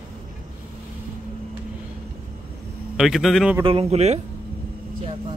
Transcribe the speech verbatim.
अभी कितने दिनों में पेट्रोल पंप खुलेगा?